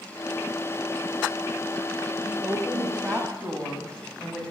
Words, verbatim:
Open the trap door and with